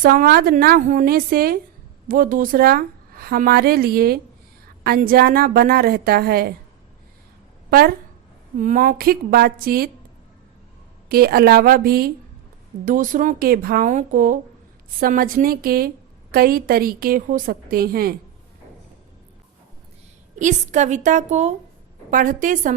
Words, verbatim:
संवाद न होने से वो दूसरा हमारे लिए अनजाना बना रहता है, पर मौखिक बातचीत के अलावा भी दूसरों के भावों को समझने के कई तरीके हो सकते हैं। इस कविता को पढ़ते समय